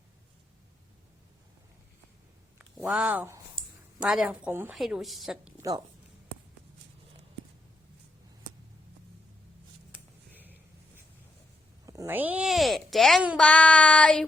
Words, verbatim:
ว้าวมาเดี๋ยวผมให้ดูชัดอีกรอบนี่แจ้งบาย